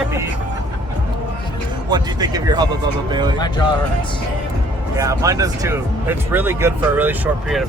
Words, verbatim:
What do you think of your Hubba Bubba, Bailey? My jaw hurts. Yeah, mine does too. It's really good for a really short period of